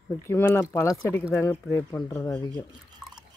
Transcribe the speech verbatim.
முக்கியமாக நான் பழச்செடிக்கு தாங்க ப்ரே பண்ணுறது அதிகம்.